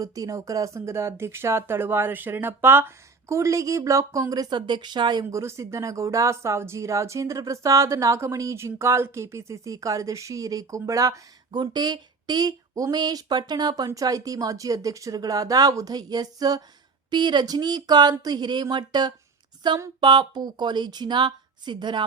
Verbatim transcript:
ವೃತ್ತಿ ನೌಕರ ಸಂಘದ ಅಧ್ಯಕ್ಷ ತಳವಾರ ಶರಣಪ್ಪ, ಕೂಡ್ಲಿಗಿ ಬ್ಲಾಕ್ ಕಾಂಗ್ರೆಸ್ ಅಧ್ಯಕ್ಷ ಎಂ ಗುರುಸಿದ್ದನಗೌಡ, ಸಾವ್ಜಿ ರಾಜೇಂದ್ರ ಪ್ರಸಾದ್, ನಾಗಮಣಿ ಜಿಂಕಾಲ್, ಕೆಪಿಸಿಸಿ ಕಾರ್ಯದರ್ಶಿ ಹಿರೇಕುಂಬಳ ಗುಂಟೆ, ಟಿ ಉಮೇಶ್, ಪಟ್ಟಣ ಪಂಚಾಯಿತಿ ಮಾಜಿ ಅಧ್ಯಕ್ಷರುಗಳಾದ ಉದಯ್ ಎಸ್, ಪಿ ರಜನಿಕಾಂತ್, ಹಿರೇಮಠ್, ಸಂಪಾಪು ಕಾಲೇಜಿನ ಸಿದ್ದರಾಮ